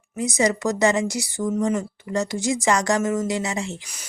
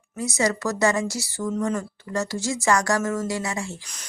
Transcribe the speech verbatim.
मी सरपोतदारांची सून म्हणून तुला तुझी जागा मिळवून देणार आहे.